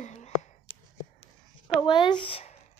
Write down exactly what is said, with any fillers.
But was